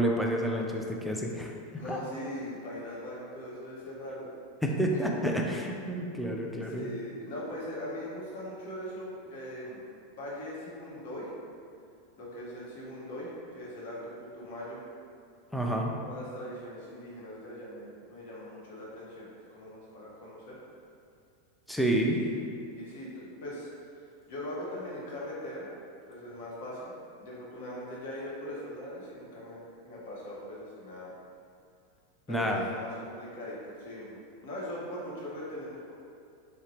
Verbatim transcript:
le pasas a Lancho, ¿usted qué hace? No, sí, bailar bajito, eso debe ser raro. Claro, claro. Sí, no, pues eh, a mí me gusta mucho eso. Eh, Valle Sibundoy, lo que es el Sibundoy, que es el arte putumayo, Ajá. con las tradiciones indígenas de allá, me, me llama mucho la atención, es como más para conocer. Sí. Y sí, t- pues yo lo hago también en carretera, pues es más fácil. Afortunadamente ya he ido por esos lados y nunca me, me ha pasado pues así nada, nada que sea más Nada. complicadito, sí. No, eso por mucho retenerte.